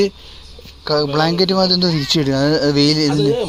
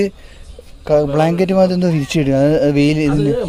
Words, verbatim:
Blanket മാത്രം തിരിച്ചു വിടും. അത് വെയിൽ